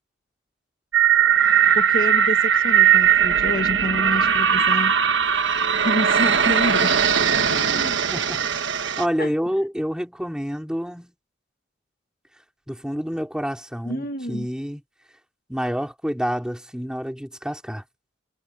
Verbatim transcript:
Porque eu me decepcionei com o iFood hoje, então eu acho que eu vou precisar começar a aprender. Olha, eu eu recomendo do fundo do meu coração Hum. que maior cuidado, assim, na hora de descascar.